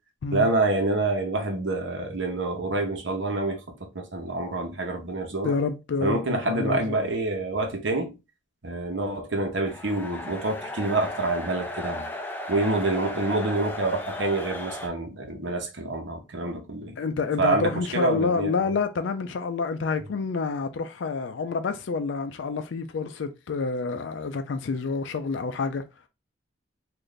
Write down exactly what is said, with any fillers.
لا مم. انا يعني انا الواحد آه، لانه قريب ان شاء الله ناوي يخطط مثلا لعمره ولا حاجه ربنا يا يرزقنا. رب يا فانا رب ممكن ان شاء احدد الله معاك بقى يرزقك. ايه وقت تاني، آه، نقعد كده نتقابل فيه وت- وتقعد تحكي لي بقى اكتر عن البلد كده، وايه الموديل الموديل اللي ممكن اروحها تاني غير مثلا مناسك العمره والكلام ده كله يعني. انت انت فعندك هتروح ان مشكله شاء ولا الله؟ الدنيا لا تمام؟ لا تمام ان شاء الله. انت هيكون هتروح عمرة بس، ولا ان شاء الله في فرصة فاكانسيز وشغل او حاجة؟